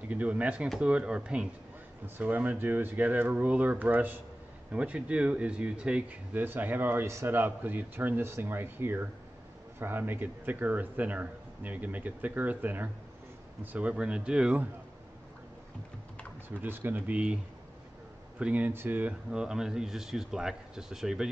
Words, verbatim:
You can do it with masking fluid or paint. And so what I'm going to do is you got to have a ruler, a brush, and what you do is you take this. I have it already set up because you turn this thing right here for how to make it thicker or thinner. Now you can make it thicker or thinner. And so what we're going to do is we're just going to be putting it into, well, I'm going to just use black just to show you. But